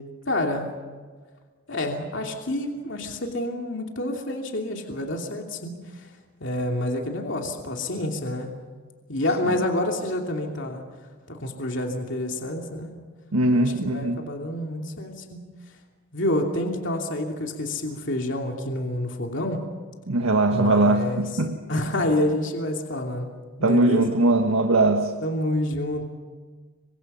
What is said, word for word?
Cara, é, acho que, acho que você tem muito pela frente aí, acho que vai dar certo, sim. É, mas é aquele negócio, paciência, né? E a- mas agora você já também tá, tá com uns projetos interessantes, né? Acho Uhum, que vai acabar uhum. dando muito certo, sim. Viu? Eu tenho que dar uma saída que eu esqueci o feijão aqui no, no fogão, Relaxa, vai lá. mas aí a gente vai se falando, Tamo junto, beleza? mano. Um abraço. Tamo junto.